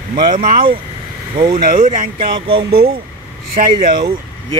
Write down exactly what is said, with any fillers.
Mỡ máu, phụ nữ đang cho con bú, say rượu,